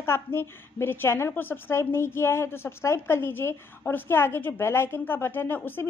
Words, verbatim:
आपने मेरे चैनल को सब्सक्राइब नहीं किया है तो सब्सक्राइब कर लीजिए और उसके आगे जो बेल आइकन का बटन है उसे भी